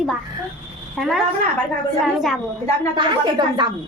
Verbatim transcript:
বাহ আমি যাবো যাবি না তাহলে আমি যাবো